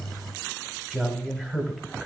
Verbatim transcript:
Young and Herbert.